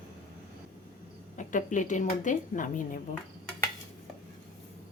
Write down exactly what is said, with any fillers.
একটা প্লেটের মধ্যে নামিয়ে নেব।